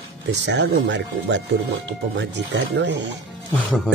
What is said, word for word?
Teu saha ngamari ku batur mah ku pamajikan we.